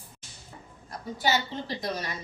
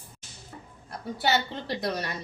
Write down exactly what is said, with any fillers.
आपण चार किलो पीठ दळून आणलं.